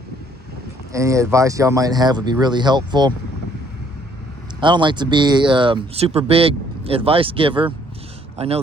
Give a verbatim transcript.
Any advice y'all might have would be really helpful. I don't like to be a um, super big advice giver. I know